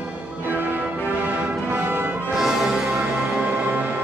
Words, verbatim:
(no speech)